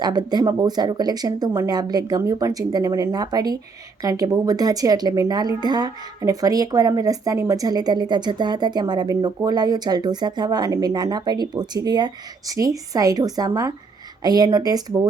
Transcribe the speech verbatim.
આ બધામાં બહુ સારું કલેક્શન હતું. મને આ બ્લેક ગમ્યું પણ ચિંતને મને ના પાડી કારણ કે બહુ બધા છે એટલે મેં ના લીધા. અને ફરી એકવાર અમે રસ્તાની મજા લેતા લેતા જતા હતા ત્યાં મારા બેનનો કોલ આવ્યો, ચાલ ઢોસા ખાવા, અને મેં ના ના પાડી પહોંચી ગયા શ્રી સાઈ ઢોસામાં. અહીંયાનો ટેસ્ટ બહુ